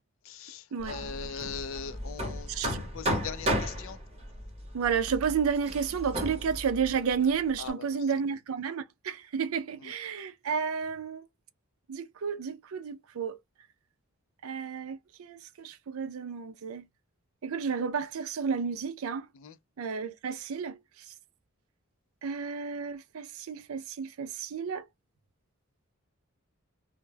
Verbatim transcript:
Ouais. Euh, on se pose une dernière question? Voilà, je te pose une dernière question. Dans tous les cas, tu as déjà gagné, mais je Ah t'en ouais, pose une dernière quand même. mm. Euh, du coup, du coup, du coup, euh, qu'est-ce que je pourrais demander? Écoute, je vais repartir sur la musique, hein. Mhm. Euh, facile. Euh, facile, facile, facile.